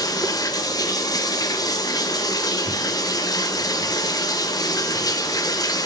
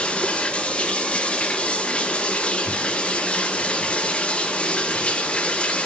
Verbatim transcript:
(no speech)